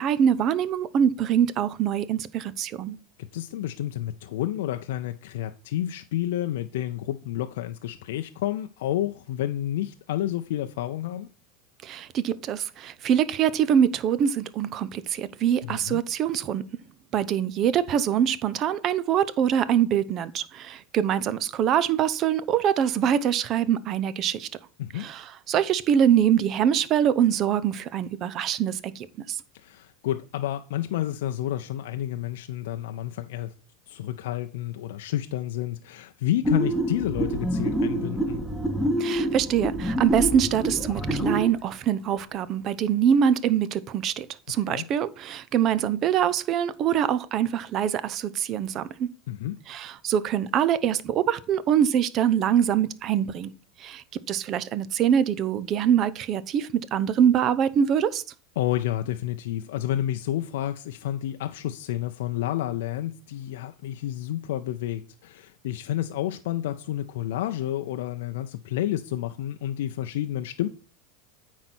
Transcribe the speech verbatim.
eigene Wahrnehmung und bringt auch neue Inspiration. Gibt es denn bestimmte Methoden oder kleine Kreativspiele, mit denen Gruppen locker ins Gespräch kommen, auch wenn nicht alle so viel Erfahrung haben? Die gibt es. Viele kreative Methoden sind unkompliziert, wie Mhm. Assoziationsrunden, bei denen jede Person spontan ein Wort oder ein Bild nennt, gemeinsames Collagen basteln oder das Weiterschreiben einer Geschichte. Mhm. Solche Spiele nehmen die Hemmschwelle und sorgen für ein überraschendes Ergebnis. Gut, aber manchmal ist es ja so, dass schon einige Menschen dann am Anfang eher zurückhaltend oder schüchtern sind. Wie kann ich diese Leute gezielt einbinden? Verstehe. Am besten startest du mit kleinen, offenen Aufgaben, bei denen niemand im Mittelpunkt steht. Zum Okay. Beispiel gemeinsam Bilder auswählen oder auch einfach leise assoziieren sammeln. Mhm. So können alle erst beobachten und sich dann langsam mit einbringen. Gibt es vielleicht eine Szene, die du gern mal kreativ mit anderen bearbeiten würdest? Oh ja, definitiv. Also wenn du mich so fragst, ich fand die Abschlussszene von La La Land, die hat mich super bewegt. Ich fände es auch spannend, dazu eine Collage oder eine ganze Playlist zu machen und die verschiedenen Stimmen